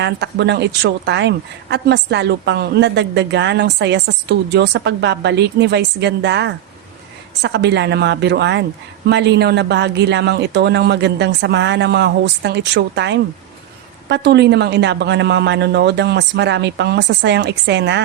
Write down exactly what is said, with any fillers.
Ang takbo ng It's Showtime at mas lalo pang nadagdagan ng saya sa studio sa pagbabalik ni Vice Ganda. Sa kabila ng mga biruan, malinaw na bahagi lamang ito ng magandang samahan ng mga host ng It's Showtime. Patuloy namang inabangan ng mga manonood ang mas marami pang masasayang eksena.